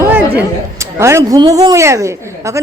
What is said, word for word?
ঘুমো ঘুমো যাবে এখন।